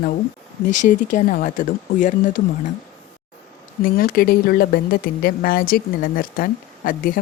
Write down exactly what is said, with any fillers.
വും നിഷേധിക്കാനാവാത്തതും ഉയർന്നതുമാണ്. നിങ്ങൾക്കിടയിലുള്ള ബന്ധത്തിൻ്റെ മാജിക് നിലനിർത്താൻ അദ്ദേഹം